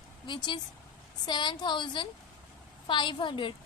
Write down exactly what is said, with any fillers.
which is seven thousand five hundred.